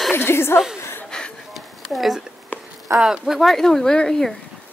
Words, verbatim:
Did you so? Yeah. Is, uh, wait, why? No, wait right here.